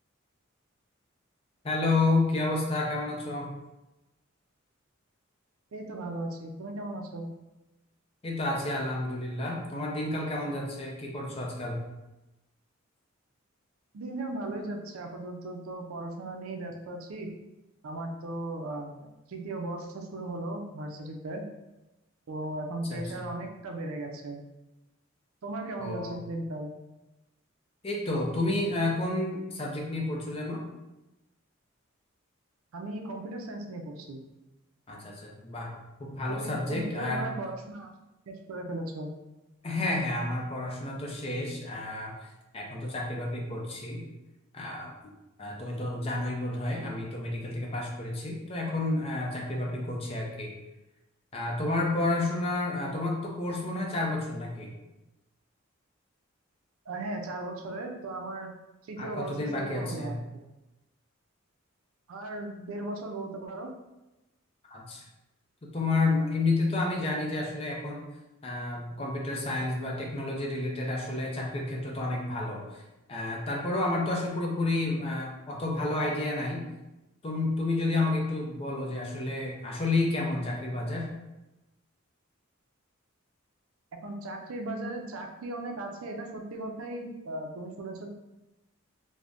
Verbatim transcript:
Hello, কি অবস্থা? কেমন আছো? এই তো ভালো আছি। তুমি কেমন আছো? এই তো আছি আলহামদুলিল্লাহ। তোমার দিনকাল কেমন যাচ্ছে? কি করছো আজকাল? দিনকাল ভালোই যাচ্ছে। আপাতত তো পড়াশোনা নিয়েই ব্যস্ত আছি। আমার তো আহ তৃতীয় বর্ষ শুরু হলো ভার্সিটিতে। তো এখন আচ্ছা আচ্ছা। প্রেশার অনেকটা বেড়ে গেছে। তোমার কেমন যাচ্ছে ও, দিনকাল? এই তো তুমি আহ, কোন সাবজেক্ট নিয়ে পড়ছো যেন? আমি কম্পিউটার সায়েন্স নিয়ে পড়ছি। আচ্ছা আচ্ছা, বাহ, খুব ভালো তুমি তুমি সাবজেক্ট। তো আর মনে হয় পড়াশোনা শেষ করে ফেলেছো। হ্যাঁ হ্যাঁ, আমার পড়াশোনা তো শেষ। আহ, এখন তো চাকরি বাকরি করছি। আহ, আহ, তুমি তো জানোই বোধহয় আমি তো মেডিকেল থেকে পাশ করেছি, তো এখন আহ, চাকরি বাকরি করছি আর কি। আহ, তোমার পড়াশোনার আহ, তোমার তো কোর্স মনে হয় চার বছর নাকি? আহ, হ্যাঁ, চার বছরের তো আমার আর তৃতীয় বর্ষ কতদিন শুরু বাকি হলো আছে? মাত্র। আর দেড় বছর বলতে পারো। আচ্ছা, তো তোমার এমনিতে তো আমি জানি যে আসলে এখন কম্পিউটার সায়েন্স বা টেকনোলজি রিলেটেড আসলে চাকরির ক্ষেত্র তো অনেক ভালো। আহ, তারপরেও আমার তো আসলে পুরোপুরি আহ, অত ভালো আইডিয়া নাই। তুমি তুমি যদি আমাকে একটু বলো যে আসলে আসলেই কেমন চাকরির বাজার। এখন চাকরির বাজারে চাকরি অনেক আছে, এটা সত্যি কথাই। আহ, তুমি শুনেছো